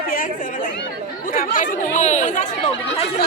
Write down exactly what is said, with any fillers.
别怎么了？我怎么是我我家是老林，还是？